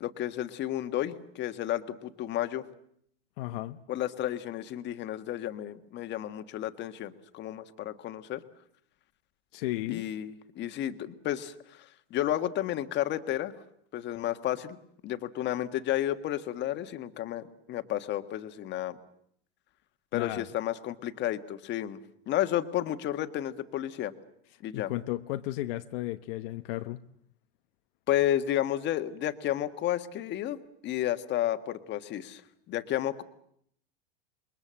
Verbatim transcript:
lo que es el Sibundoy, que es el Alto Putumayo, Ajá. por las tradiciones indígenas de allá me, me llama mucho la atención, es como más para conocer. Sí. Y, y sí, t- pues yo lo hago también en carretera, pues es más fácil. Y afortunadamente ya he ido por esos lares y nunca me, me ha pasado pues así nada. Pero sí Nada. está más complicadito, sí. No, eso por muchos retenes de policía y ¿Y ya. cuánto, cuánto se gasta de aquí a allá en carro? Pues digamos de, de aquí a Mocoa es que he ido y hasta Puerto Asís. De aquí a Mocoa.